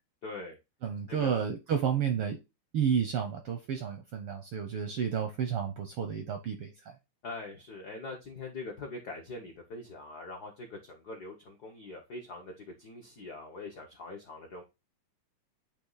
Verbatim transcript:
对，整那个个各方面的意义上吧，都非常有分量，所以我觉得是一道非常不错的一道必备菜。哎，是，哎，那今天这个特别感谢你的分享啊，然后这个整个流程工艺啊，非常的这个精细啊，我也想尝一尝了这种